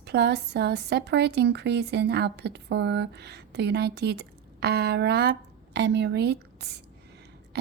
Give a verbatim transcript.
plus a separate increase in output for the United Arab Emirates